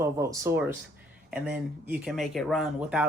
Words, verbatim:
twelve volt source, and then you can make it run without